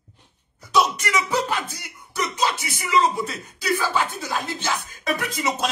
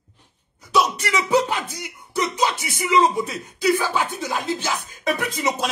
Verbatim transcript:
Donc tu ne peux pas dire que toi tu suis Lolo Beauté, qui fait partie de la Libias, et puis tu ne connais